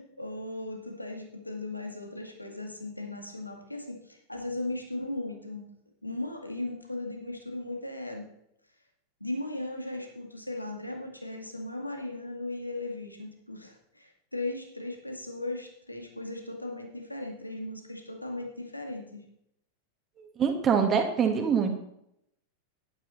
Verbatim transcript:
Ou tu tá escutando mais outras coisas assim internacional? Porque assim, às vezes eu misturo muito. Uma, e quando eu digo misturo muito é de manhã eu já escuto, sei lá, Andrea Bocelli, Samuel Mariano e Elevision, tipo, três, três pessoas, três coisas totalmente diferentes, três músicas totalmente diferentes. Então, depende muito.